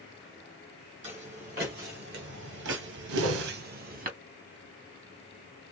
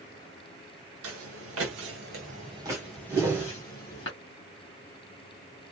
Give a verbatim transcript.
(no speech)